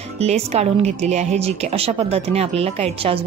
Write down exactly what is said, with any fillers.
लेस काढून घेतलेली आहे, जी की अशा पद्धतीने आपल्याला काईटच्या